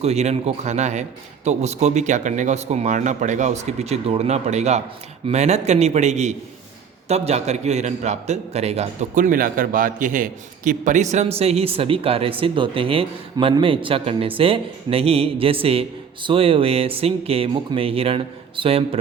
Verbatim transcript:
को हिरन को खाना है तो उसको भी क्या करने का, उसको मारना पड़ेगा, उसके पीछे दौड़ना पड़ेगा, मेहनत करनी पड़ेगी, तब जाकर के वो हिरन प्राप्त करेगा। तो कुल मिलाकर बात यह है कि परिश्रम से ही सभी कार्य सिद्ध होते हैं, मन में इच्छा करने से नहीं। जैसे सोए हुए सिंह के मुख में हिरण स्वयं